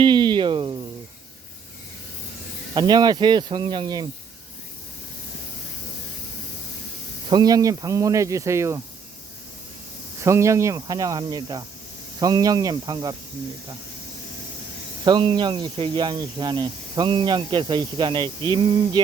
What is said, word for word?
이요. 안녕하세요, 성령님. 성령님 방문해 주세요. 성령님 환영합니다. 성령님 반갑습니다. 성령이시여 이 한 시간에 성령께서 이 시간에 임재